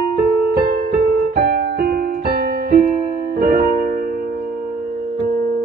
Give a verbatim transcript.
(no speech)